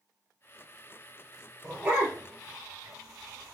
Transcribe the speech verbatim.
(no speech)